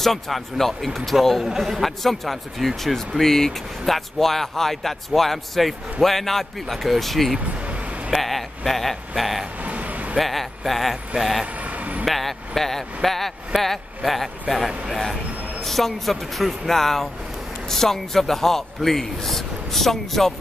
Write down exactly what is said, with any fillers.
Sometimes we're not in control, and sometimes the future's bleak. That's why I hide, that's why I'm safe when I bleat like a sheep. Bah, bah, bah, bah, bah, bah, bah, bah, bah, bah, bah, bah, bah. Songs of the truth now, songs of the heart, please. Songs of